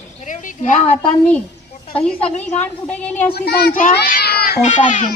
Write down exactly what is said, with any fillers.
या हातांनी ही सगळी घाण कुठे गेली असती त्यांच्या पोटात गेली.